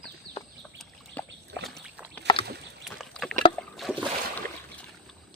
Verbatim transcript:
(no speech)